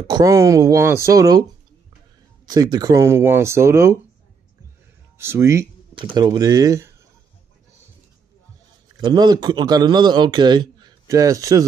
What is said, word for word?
Chrome of Juan Soto. Take the Chrome of Juan Soto. Sweet. Put that over there. Another, got another, okay. Jazz Chisholm.